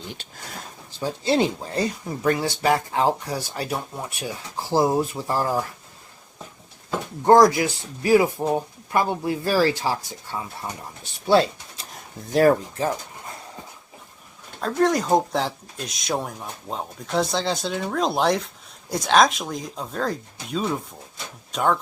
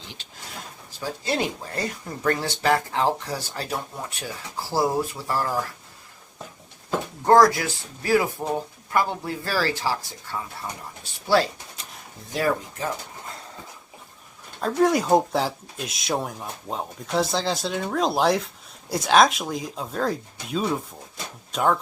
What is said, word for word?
eat. But anyway, let me bring this back out because I don't want to close without our gorgeous, beautiful, probably very toxic compound on display. There we go. I really hope that is showing up well because, like I said, in real life, it's actually a very beautiful, dark